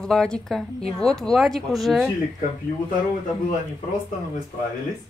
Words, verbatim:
Владика. Да. И вот Владик подключили уже... Подключили к компьютеру. Это было непросто, но мы справились.